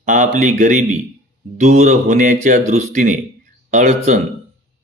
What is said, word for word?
आपली गरिबी दूर होण्याच्या दृष्टीने अडचण